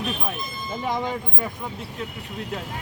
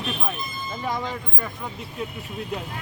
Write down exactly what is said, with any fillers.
যদি পাই তাহলে আবার একটু ব্যবসার দিকটা একটু সুবিধা হয়।